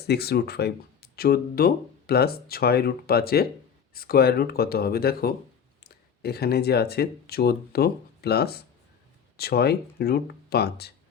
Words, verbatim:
Six root five, চোদ্দো plus ছয় root পাঁচের স্কোয়ার রুট কত হবে? দেখো এখানে যে আছে চোদ্দো প্লাস ছয় রুট পাঁচ,